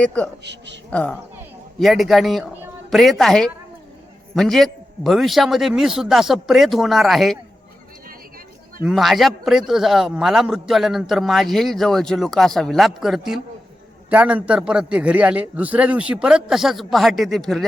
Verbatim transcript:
एक या ठिकाणी प्रेत आहे, म्हणजे भविष्यामध्ये मी सुद्धा असं प्रेत होणार आहे. माझ्या प्रेत मला मृत्यू आल्यानंतर माझेही जवळचे लोक असा विलाप करतील. त्यानंतर परत ते घरी आले. दुसऱ्या दिवशी परत तशाच पहाटे ते फिरले.